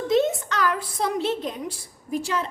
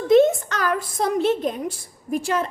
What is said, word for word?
These are some ligands which are